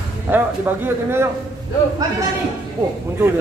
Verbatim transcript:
Ayo dibagi ya timnya yuk. Yuk, bagi-bagi. Oh, muncul dia.